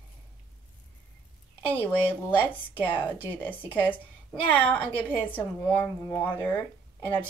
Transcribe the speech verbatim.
Anyway, let's go do this because now I'm going to put in some warm water and I'm